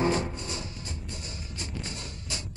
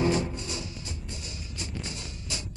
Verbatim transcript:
(no speech)